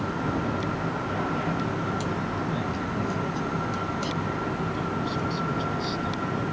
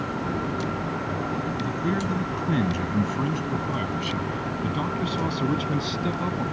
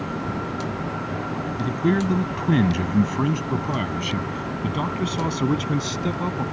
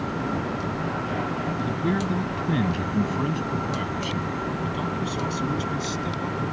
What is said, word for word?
With a queer little twinge of infringed proprietorship, the doctor saw Sir Richmond step up